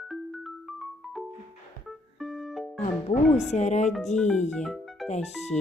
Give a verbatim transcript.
Бабуся радіє та ще